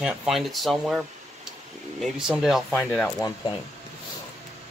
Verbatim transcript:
can't find it somewhere. Maybe someday I'll find it at one point.